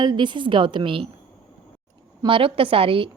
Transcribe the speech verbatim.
This is Gautami. మరొక్కసారి